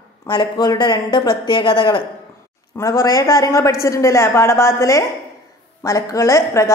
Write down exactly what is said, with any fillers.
മലക്കുകളുടെ രണ്ട് പ്രത്യേകതകൾ. നമ്മൾ കുറേ കാര്യങ്ങൾ പഠിച്ചിട്ടുണ്ടല്ലേ പാഠഭാഗത്തിൽ. മലക്കുകൾ പ്രകാശ